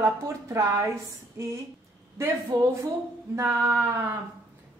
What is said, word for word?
ela por trás e devolvo na,